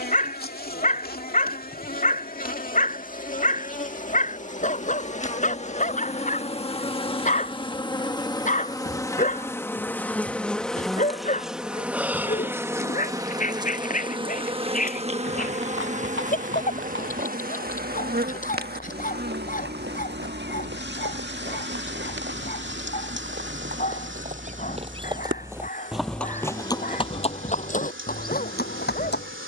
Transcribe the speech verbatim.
(no speech)